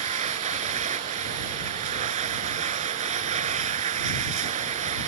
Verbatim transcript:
(no speech)